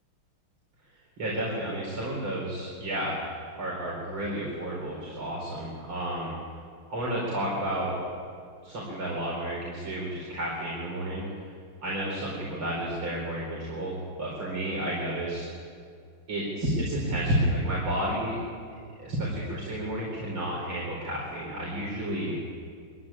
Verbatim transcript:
Yeah, definitely. Some of those, yeah, are are really affordable, which is awesome. Um, I wanna talk about something that a lot of Americans do, which is caffeine in the morning. I know some people that is their morning ritual, but for me, I notice it's it's intense for me. Like my body, especially first thing in the morning, cannot handle caffeine. I usually